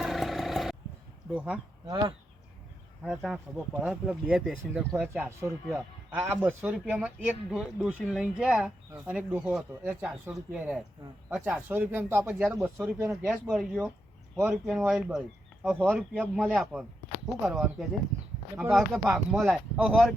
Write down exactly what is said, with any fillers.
ડોહા હા હા ત્યાં ખબર પડે પેલા બે પેસેન્જર ખોયા ચારસો રૂપિયા આ આ બસો રૂપિયામાં એક ડોસીને લઈને ગયા અને એક ડોહો હતો એટલે ચારસો રૂપિયા રહ્યા આ ચારસો રૂપિયામાં તો આપણે જ્યારે બસો રૂપિયાનો ગેસ બળી ગયો સો રૂપિયાનું ઓઇલ બળી હવે સો રૂપિયા મળે આપણને શું કરવાનું કે છે કે ભાગમાં લાય હવે સો